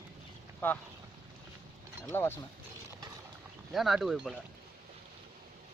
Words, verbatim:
பா நல்ல வாசனை. ஏன் நாட்டு போய் போல